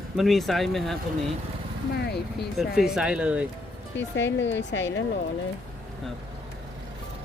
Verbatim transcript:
มันมีไซส์ไหมฮะพวกนี้ไม่ฟรีไซส์เป็นฟรีไซส์เลยฟรีไซส์เลยใส่แล้วหล่อเลยครับ